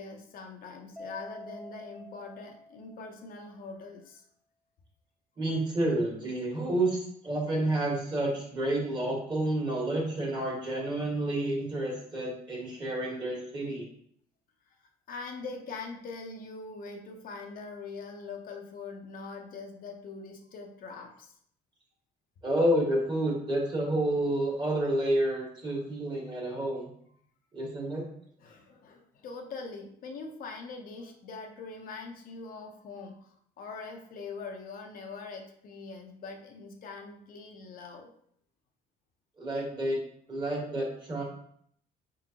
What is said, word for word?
Yes, sometimes rather than the important impersonal hotels. Me too. The hosts often have such great local knowledge and are genuinely interested in sharing their city. And they can tell you where to find the real local food, not just the tourist traps. Oh, the food. That's a whole other layer to feeling at home, isn't it? Totally. When you find a dish that reminds you of home or a flavor you are never experienced but instantly love. Like they like that